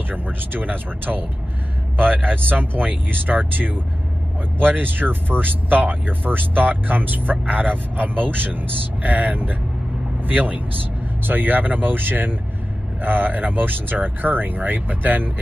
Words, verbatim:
children, we're just doing as we're told. But at some point you start to, what is your first thought? Your first thought comes from, out of emotions and feelings. So you have an emotion, uh, and emotions are occurring, right? But then